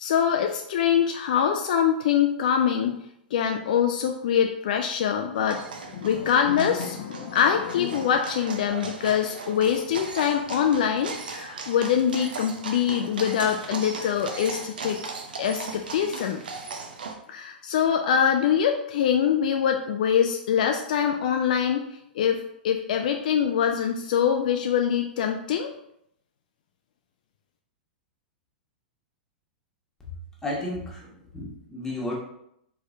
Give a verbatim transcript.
So it's strange how something calming can also create pressure, but regardless, I keep watching them because wasting time online wouldn't be complete without a little aesthetic escapism. So, uh, do you think we would waste less time online if if everything wasn't so visually tempting? I think we would,